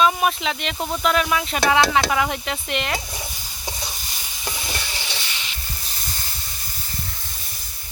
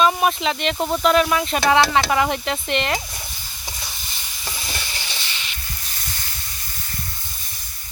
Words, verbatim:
কম মশলা দিয়ে কবুতরের মাংসটা রান্না করা হইতেছে।